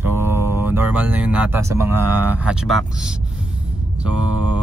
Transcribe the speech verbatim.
So normal na yun nata sa mga hatchbacks. So